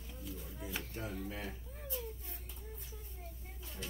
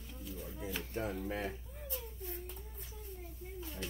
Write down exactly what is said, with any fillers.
You are getting it done, man.